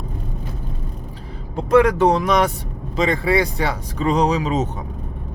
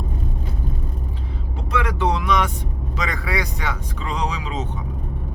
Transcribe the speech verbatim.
Попереду у нас перехрестя з круговим рухом.